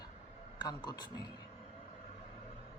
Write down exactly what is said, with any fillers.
განკუთვნილი.